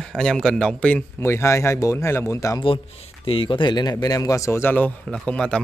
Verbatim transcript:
Anh em cần đóng pin mười hai, hai mươi bốn hay là bốn mươi tám vôn thì có thể liên hệ bên em qua số Zalo là không ba tám